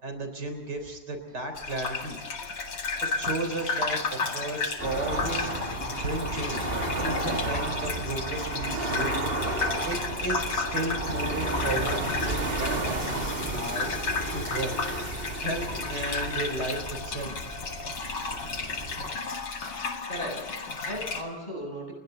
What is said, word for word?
and the gym gives the, that clarity. It shows us that efforts always bring change, and sometimes the progress feels slow. It is still moving forward even when it's hard to work, health, and the life itself. Correct. And also noti-